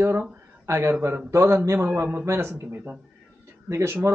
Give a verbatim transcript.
دارم، اگر برام دادن میمونم و مطمئن هستم که میدن دیگه. شما